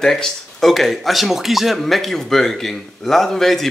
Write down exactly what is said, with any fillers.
Tekst. Oké, okay, als je mocht kiezen, Mackie of Burger King? Laat me weten.